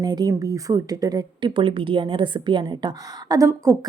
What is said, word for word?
അരിയും ബീഫും ഇട്ടിട്ട് ഒരു അടിപൊളി ബിരിയാണി റെസിപ്പിയാണ് കേട്ടോ. അതും കുക്കർ